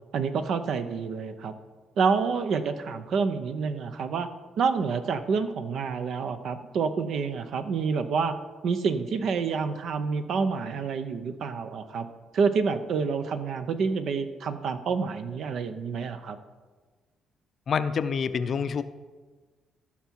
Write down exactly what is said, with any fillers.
อันนี้ก็เข้าใจดีเลยครับแล้วอยากจะถามเพิ่มอีกนิดหนึ่งอะครับว่านอกเหนือจากเรื่องของงานแล้วอะครับตัวคุณเองอะครับมีแบบว่ามีสิ่งที่พยายามทำมีเป้าหมายอะไรอยู่หรือเปล่าอะครับเพื่อที่แบบเออเราทำงานเพื่อที่จะไปทำตามเป้าหมายนี้อะไรอย่างงี้ไหมอะครับมันจะมีเป็นช่วง